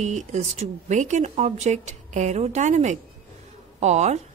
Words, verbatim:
is to make an object aerodynamic, or